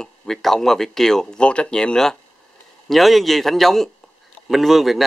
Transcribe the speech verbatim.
Việt Cộng và Việt Kiều vô trách nhiệm nữa. Nhớ những gì Thánh giống Minh Vương Việt Nam